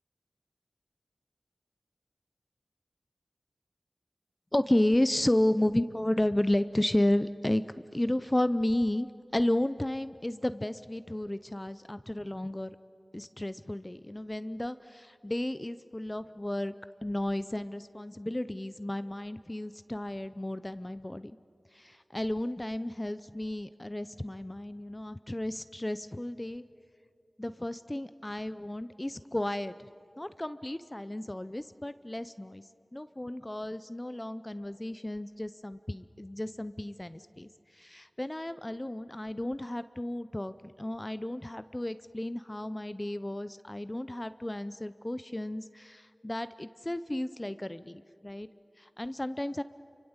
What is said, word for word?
Okay, so moving forward, I would like to share, like, you know, for me, alone time is the best way to recharge after a long or stressful day. You know, when the day is full of work, noise, and responsibilities, my mind feels tired more than my body. Alone time helps me rest my mind. You know, after a stressful day, the first thing I want is quiet. Not complete silence always, but less noise. No phone calls, no long conversations, just some peace, just some peace and space. When I am alone, I don't have to talk, you know, I don't have to explain how my day was. I don't have to answer questions. That itself feels like a relief, right? And sometimes I